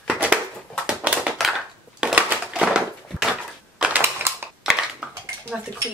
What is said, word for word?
You have to clean